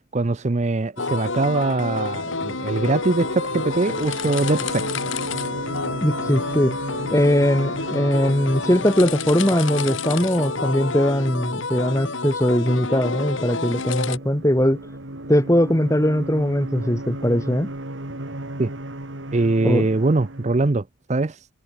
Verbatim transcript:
Cuando se me, se me acaba el gratis de ChatGPT, uso DeepSeek. Sí, sí. En, en cierta plataforma en donde estamos también te dan, te dan acceso ilimitado, ¿eh? Para que lo tengas en cuenta. Igual te puedo comentarlo en otro momento si te parece, ¿eh? Sí. O- Eh, bueno, Rolando, ¿sabes?